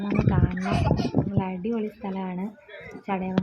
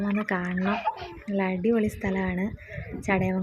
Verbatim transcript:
വന്ന് കാണണം. നല്ല അടിപൊളി സ്ഥലമാണ് ചടയമംഗലം.